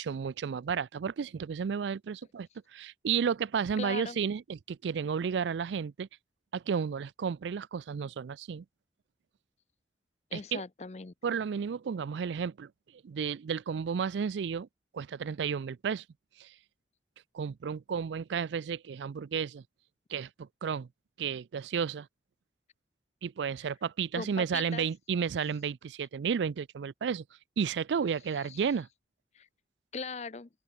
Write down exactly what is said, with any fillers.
mucho, mucho más barata porque siento que se me va del presupuesto. Y lo que pasa en varios Claro. cines es que quieren obligar a la gente a que uno les compre y las cosas no son así. Es que Exactamente. por lo mínimo pongamos el ejemplo de- del combo más sencillo, cuesta treinta y un mil pesos. Yo compro un combo en K F C que es hamburguesa, que es popcorn, que es gaseosa y pueden ser papitas Con y me salen veinte papitas. y me salen veintisiete mil, veintiocho mil pesos y sé que voy a quedar llena. Claro.